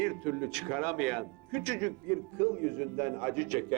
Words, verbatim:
bir türlü çıkaramayan küçücük bir kıl yüzünden acı çeken